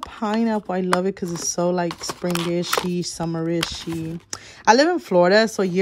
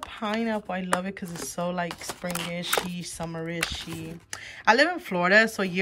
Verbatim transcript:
pineapple. I love it because it's so like springishy, summerishy. I live in Florida, so year